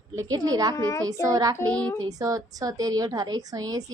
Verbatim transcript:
એટલે કેટલી રાખડી થઈ? સો રાખડી થઈ, સો સો તેરી અઢાર, એકસો એસી